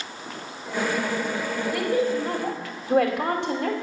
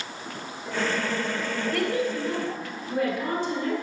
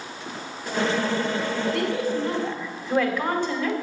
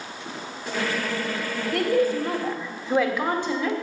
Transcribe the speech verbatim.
Britney's mother to El Continent